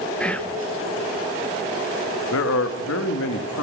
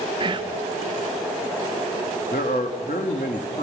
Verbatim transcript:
There are very many